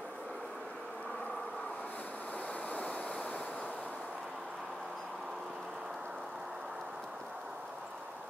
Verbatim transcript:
(no speech)